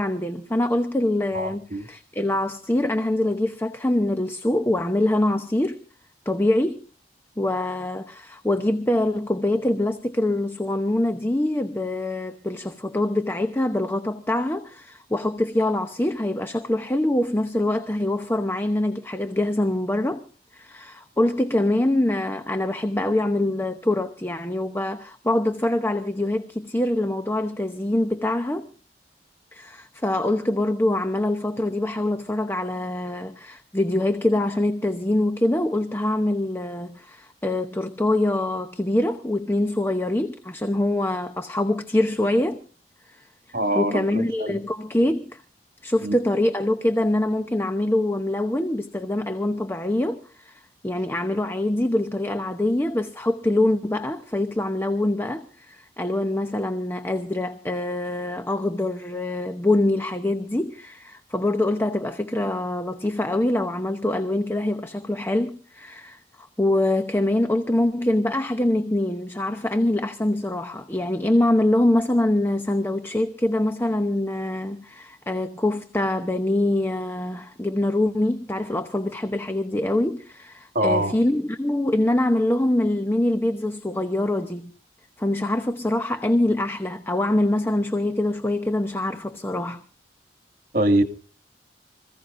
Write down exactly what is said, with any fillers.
عندنا. فانا قلت ال- اه. العصير انا هنزل اجيب فاكهة من السوق واعملها انا عصير طبيعي، و... واجيب الكوبايات البلاستيك الصغنونة دي ب... بالشفاطات بتاعتها بالغطا بتاعها، واحط فيها العصير هيبقى شكله حلو، وفي نفس الوقت هيوفر معايا ان انا اجيب حاجات جاهزة من بره. قلت كمان آه، انا بحب قوي اعمل تورت يعني، وبقعد اتفرج على فيديوهات كتير لموضوع التزيين بتاعها. فقلت برضو عمالة الفترة دي بحاول اتفرج على فيديوهات كده عشان التزيين وكده، وقلت هعمل آه، آه، تورتاية كبيرة واتنين صغيرين عشان هو اصحابه كتير شوية. اه، وكمان ربنا يسهل. الكوب كيك شفت مم. طريقة له كده ان انا ممكن اعمله ملون باستخدام الوان طبيعية، يعني اعمله عادي بالطريقة العادية بس احط لون بقى فيطلع ملون بقى، الوان مثلا ازرق آه، اخضر آه، بني الحاجات دي. فبرضه قلت هتبقى فكرة لطيفة قوي لو عملته الوان كده هيبقى شكله حلو. وكمان قلت ممكن بقى حاجة من اتنين، مش عارفة انهي اللي احسن بصراحة، يعني اما اعمل لهم مثلا سندوتشات كده مثلا آه، آه، كفتة بانيه آه، جبنة رومي، تعرف الاطفال بتحب الحاجات دي قوي آه، اه. فيلم، او ان انا اعمل لهم الميني البيتزا الصغيرة دي. فمش عارفة بصراحة انهي الاحلى، او اعمل مثلا شوية كده وشوية كده، مش عارفة بصراحة. طيب،